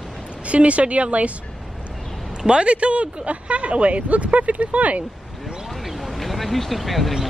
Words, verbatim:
Excuse me, sir, do you have lace? Why did they throw a, a hat away? It looks perfectly fine. They don't want it anymore. They're not Houston fans anymore.